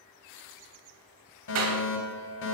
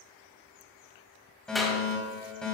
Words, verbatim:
(no speech)